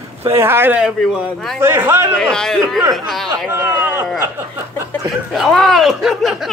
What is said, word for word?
Say hi to everyone. Hi, Say hi, hi to everyone. Say hi to everyone. Hi. Hello.